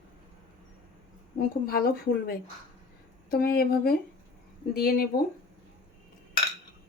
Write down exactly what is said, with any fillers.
এবং খুব ভালো ফুলবে। তো আমি এভাবে দিয়ে নেব।